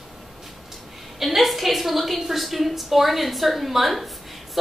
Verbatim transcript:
In this case, we're looking for students born in certain months.